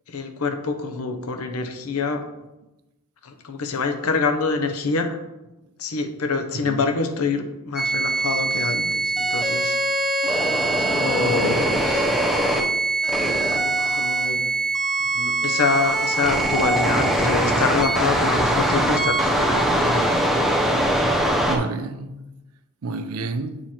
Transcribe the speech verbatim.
el cuerpo como con energía, como que se va cargando de energía, sí, pero sin embargo estoy más relajado que antes, entonces como esa, esa dualidad de estar relajado pero al mismo tiempo estar tranquilo. Vale, muy bien.